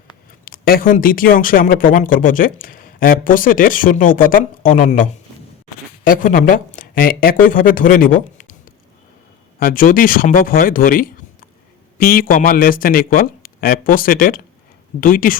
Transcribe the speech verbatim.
এখন দ্বিতীয় অংশে আমরা প্রমাণ করব যে পোসেটের শূন্য উপাদান অনন্য। এখন আমরা একইভাবে ধরে নিব, যদি সম্ভব হয় ধরি পি কমা লেস দেন ইকুয়াল পোসেটের দুইটি